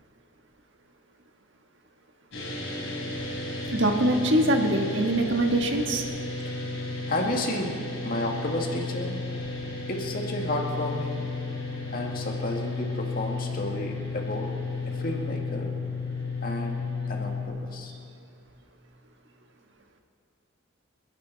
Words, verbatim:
Documentaries are great. Any recommendations? Have you seen My Octopus Teacher? It's such a heartwarming and surprisingly profound story about a filmmaker and an octopus.